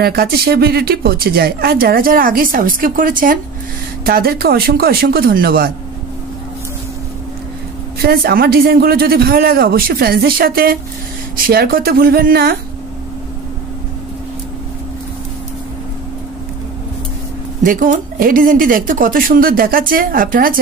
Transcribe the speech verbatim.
কাছে সেই ভিডিওটি পৌঁছে যায়। আর যারা যারা আগে সাবস্ক্রাইব করেছেন তাদেরকে অসংখ্য অসংখ্য ধন্যবাদ। ফ্রেন্ডস, আমার ডিজাইনগুলো যদি ভালো লাগে অবশ্যই ফ্রেন্ডসদের সাথে শেয়ার করতে ভুলবেন না। দেখুন এই ডিজাইনটি দেখতে কত সুন্দর দেখাচ্ছে, আপনারা